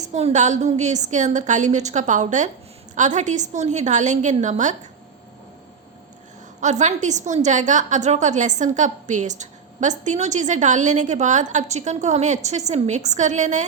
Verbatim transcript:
Spoon डाल दूंगी इसके अंदर काली मिर्च का पाउडर, आधा टीस्पून ही डालेंगे नमक और वन टीस्पून जाएगा अदरक और लहसुन का पेस्ट। बस तीनों चीज़ें डाल लेने के बाद अब चिकन को हमें अच्छे से मिक्स कर लेना है।